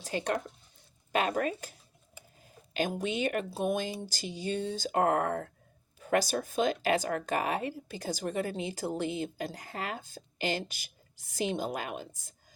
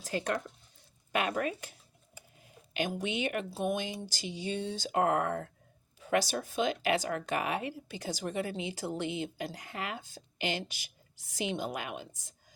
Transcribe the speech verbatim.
take our fabric and we are going to use our presser foot as our guide because we're going to need to leave a half inch seam allowance.